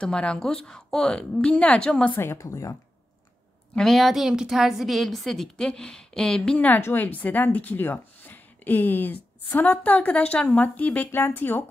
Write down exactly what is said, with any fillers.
marangoz. O binlerce masa yapılıyor. Veya diyelim ki terzi bir elbise dikti. E, binlerce o elbiseden dikiliyor. E, sanatta arkadaşlar maddi beklenti yok.